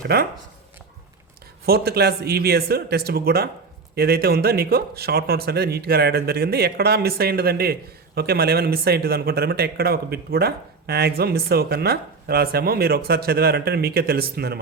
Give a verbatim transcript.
ఇక్కడ fourth class EVS text book కూడా ఏదైతే ఉందో నీకు షార్ట్ నోట్స్ అనేది నీట్గా రాయడం జరిగింది. ఎక్కడ మిస్ అయ్యిందండి, ఓకే మళ్ళీ ఏమైనా మిస్ అయ్యింది అనుకుంటారనమాట. ఎక్కడ ఒక బిట్ కూడా మ్యాక్సిమం మిస్ అవ్వకన్నా రాసాము. మీరు ఒకసారి చదివారంటే మీకే తెలుస్తుంది అనమాట.